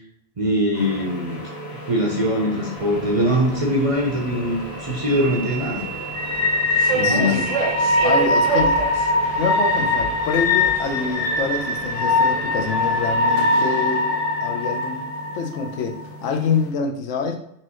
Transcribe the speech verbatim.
ni jubilación, ni transporte. Yo no se mi para mi subsidio no tiene nada. Yo no puedo pensar, previo a toda la existencia de estas aplicaciones, realmente había algún, pues como que alguien garantizaba eso.